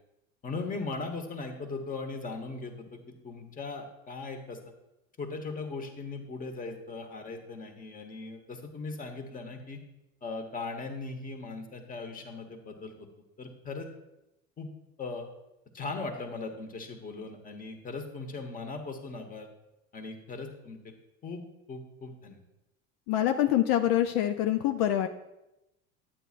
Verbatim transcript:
म्हणून मी मनापासून ऐकत होतो आणि जाणून घेत होतो, की तुमच्या काय कसं छोट्या-छोट्या गोष्टींनी पुढे जायचं, हारायचं नाही आणि जसं तुम्ही सांगितलं ना, की अ, गाण्यांनीही माणसाच्या आयुष्यामध्ये बदल होतो. तर खरंच खूप अ, छान वाटलं मला तुमच्याशी बोलून आणि खरंच तुमचे मनापासून आभार आणि खरंच तुमचे खूप, खूप, खूप धन्यवाद. मला पण तुमच्याबरोबर शेअर करून खूप बरं वाटलं.